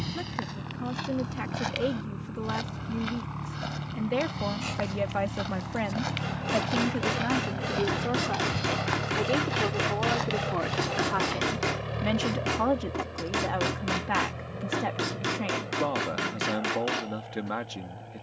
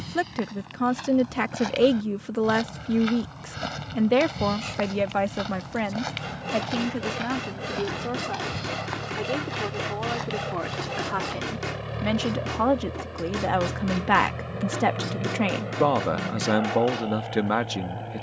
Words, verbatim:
afflicted with constant attacks of ague for the last few weeks, and therefore, by the advice of my friends, I came to this mountain to be exorcised. I gave the porter all I could afford to pack in, mentioned apologetically that I was coming back, and stepped into the train. Rather, as I am bold enough to imagine it